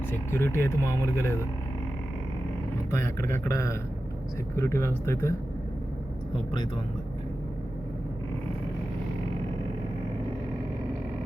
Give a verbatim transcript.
Security అయితే మామూలుగా లేదు. మొత్తం ఎక్కడికక్కడ సెక్యూరిటీ వ్యవస్థ అయితే సూపర్ అయితే ఉంది.